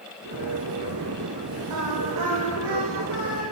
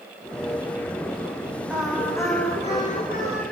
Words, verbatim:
(no speech)